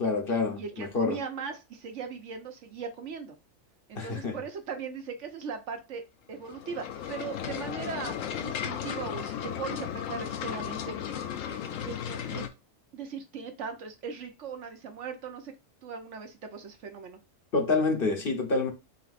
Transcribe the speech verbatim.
Claro, Y claro, el que comía mejor. más y seguía viviendo, seguía comiendo. Entonces, por eso también dice que esa es la parte evolutiva, pero de manera intuitiva o si te pones a pensar externamente, decir tiene tanto, es, es rico, nadie se ha muerto, no sé, tú alguna vez sí te pasó ese fenómeno. Totalmente, sí, totalmente.